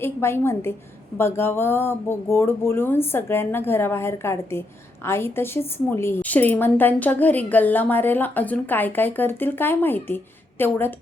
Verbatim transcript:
एक बाई म्हणते, बघावं बो गोड बोलून सगळ्यांना घराबाहेर काढते. आई तशीच मुली. श्रीमंतांच्या घरी गल्ला मारायला अजून काय काय करतील काय माहिती. तेवढ्यात